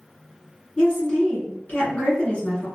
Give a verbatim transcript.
Yes, indeed. Captain Griffin is my father.